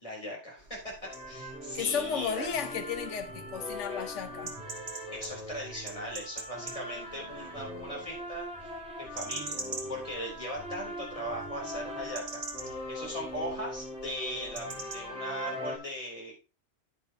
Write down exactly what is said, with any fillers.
La hallaca. Que sí. Son como días que tienen que, que cocinar la hallaca. Eso es tradicional, eso es básicamente una, una fiesta en familia, porque lleva tanto trabajo hacer una hallaca. Esos son hojas de, la, de un árbol de